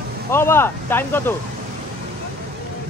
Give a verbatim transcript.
ও বা টাইম কত?